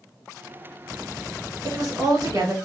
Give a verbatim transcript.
It was altogether